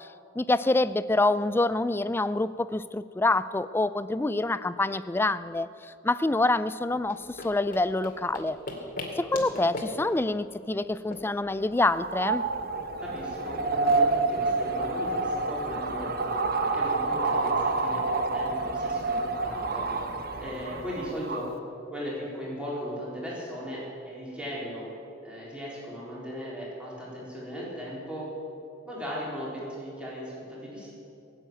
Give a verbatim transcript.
Mi piacerebbe però un giorno unirmi a un gruppo più strutturato o contribuire a una campagna più grande, ma finora mi sono mosso solo a livello locale. Secondo te ci sono delle iniziative che funzionano meglio di altre? Capisco, molte iniziative storiche nascono nel locale perché vengono utilizzate direttamente nei sistemi. E poi di solito quelle che coinvolgono tante persone e richiedono, ehm, riescono a mantenere alta attenzione nel tempo, magari con obiettivi chiari e risultati visibili.